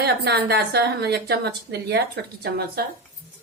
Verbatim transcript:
अपना अंदाज से हम एक चम्मच लिया, छोटकी चम्मच से